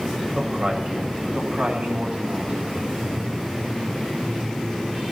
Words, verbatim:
Stop crying. Stop crying anymore.